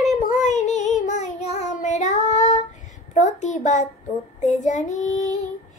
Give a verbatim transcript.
ভয় নেই মাইয়া মেরা প্রতিবাদ করতে জানি